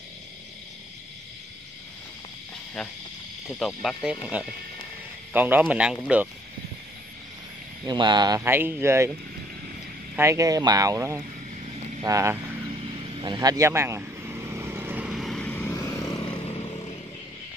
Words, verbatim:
Rồi, tiếp tục bắt tiếp mọi người. Con đó mình ăn cũng được, nhưng mà thấy ghê lắm. Thấy cái màu nó là mình hết dám ăn à.